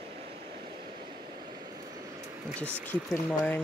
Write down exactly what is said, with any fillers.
And just keep in mind